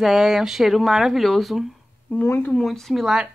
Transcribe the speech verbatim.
É um cheiro maravilhoso, muito, muito similar